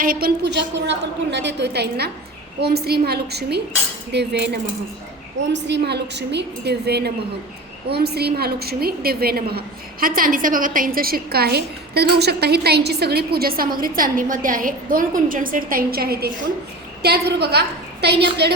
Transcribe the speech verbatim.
हे पण पूजा करून आपण पुन्हा देतोय ताईंना. ओम श्री महालक्ष्मी दिव्ये नमः. ओम श्री महालक्ष्मी दिव्ये नमः. ओम श्री महालक्ष्मी दिव्ये नमः. हा चांदीचा बघा ताईंचा शिक्का आहे. तर बघू शकता ही ताईंची सगळी पूजा सामग्री चांदीमध्ये आहे. दोन कुंचन सेट ताईंचे आहेत एकूण. त्याचबरोबर बघा ताईंनी आपल्याकडे